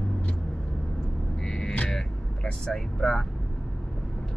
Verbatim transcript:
e para sair para